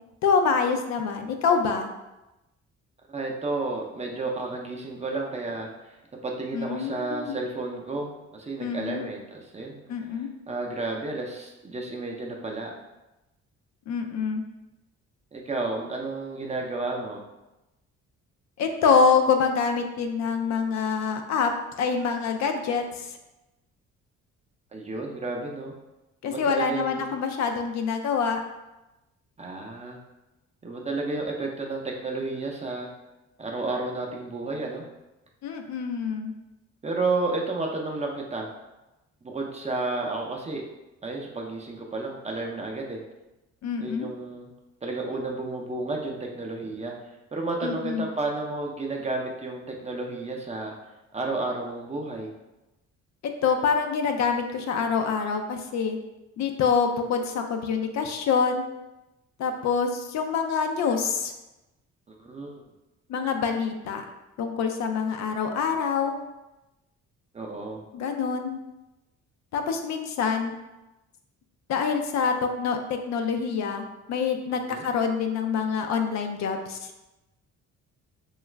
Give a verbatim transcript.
'To maayos naman, ikaw ba? Ah, ito medyo kakagising ko lang kaya napatingin ako sa Hmm. cellphone ko kasi nag-alarm, Mm. eh, ta's ayun, Mm. ah, grabe alas diyes y media na pala. Mm. Ikaw, anong ginagawa mo? Ito, gumagamit din ng mga app ay mga gadgets. Ayun, grabe 'no? Iba Kasi wala talaga yung naman akong masyadong ginagawa. Ah, iba talaga yung epekto ng teknolohiya sa araw-araw nating buhay ano? Mm. Pero eto matanong lang kita, bukod sa ako kasi ayun sa paggising ko palang alarm na agad, eh. Yun Mm. yung talagang unang bumubungad yung teknolohiya. Pero matanong kita, Mm. paano mo ginagamit yung teknolohiya sa araw-araw mong buhay? Ito, parang ginagamit ko siya araw-araw kasi dito bukod sa komunikasyon, tapos yung mga news. Hmm. Mga balita tungkol sa mga araw-araw. Oo. Gano'n. Tapos minsan, dahil sa tokno teknolohiya may nagkakaroon din ng mga online jobs.